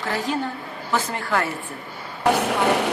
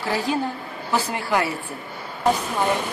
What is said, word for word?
Країна посміхається.